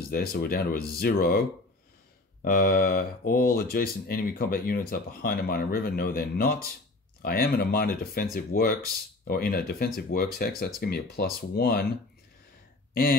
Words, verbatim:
there, so we're down to a zero. Uh, all adjacent enemy combat units are behind a minor river. No, they're not. I am in a minor defensive works, or in a defensive works hex. That's going to be a plus one. And